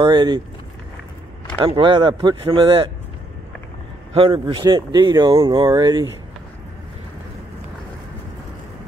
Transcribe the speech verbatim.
already. I'm glad I put some of that one hundred percent DEET on already.